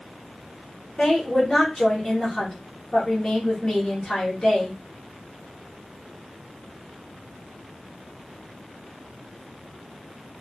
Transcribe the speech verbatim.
They would not join in the hunt, but remained with me the entire day.